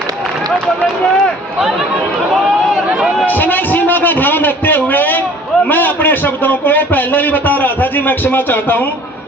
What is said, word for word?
समय सीमा का ध्यान रखते हुए मैं अपने शब्दों को पहले भी बता रहा था जी, मैं क्षमा चाहता हूं।